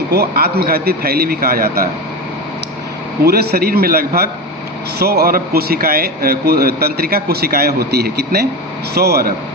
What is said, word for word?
को आत्मघाती थैली भी कहा जाता है। पूरे शरीर में लगभग सौ अरब कोशिकाएं तंत्रिका कोशिकाएं होती है। कितने? सौ अरब।